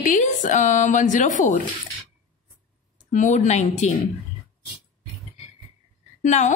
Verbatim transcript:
it is uh, one zero four. Mode nineteen. Now